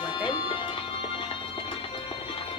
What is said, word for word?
natin.